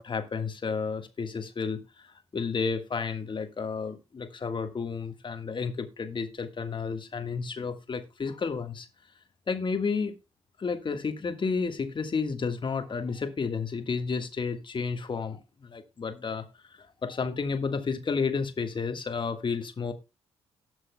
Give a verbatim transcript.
happens, uh, spaces will will they find like uh like server rooms and encrypted digital tunnels and instead of like physical ones. Like maybe like uh, secrecy secrecy is does not a disappearance, it is just a change form. Like but uh, but something about the physical hidden spaces uh, feels more